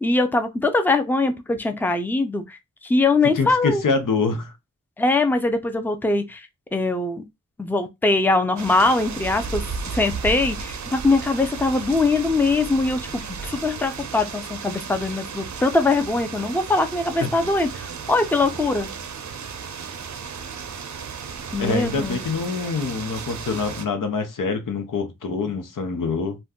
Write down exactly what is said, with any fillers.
E eu tava com tanta vergonha porque eu tinha caído que eu Você nem tinha que falei. esquecer a dor. É, mas aí depois eu voltei, eu voltei ao normal, entre aspas, sentei, mas minha cabeça tava doendo mesmo, e eu, tipo, super preocupada, nossa, minha cabeça tá doendo, mas eu tô com tanta vergonha que eu não vou falar que minha cabeça tá doendo. Olha que loucura. É, Meu ainda bem Deus. que não, não aconteceu na- nada mais sério, que não cortou, não sangrou.